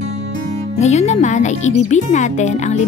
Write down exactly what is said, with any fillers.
Ngayon naman ay i-beat natin ang